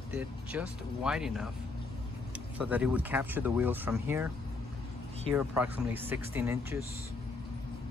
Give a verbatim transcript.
it just wide enough so that it would capture the wheels from here, here approximately sixteen inches,